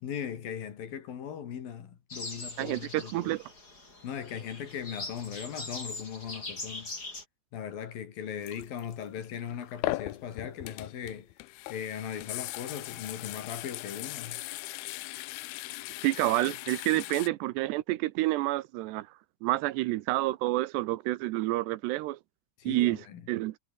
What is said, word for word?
Dime que hay gente que como domina, domina Hay todo, gente que es todo. completa. No, es que hay gente que me asombra, yo me asombro cómo son las personas. La verdad que, que le dedican o tal vez tienen una capacidad espacial que les hace eh, analizar las cosas mucho más rápido que uno. Sí, cabal, es que depende, porque hay gente que tiene más, ah, más agilizado todo eso, lo que es el- los reflejos, Sí, y es- hombre.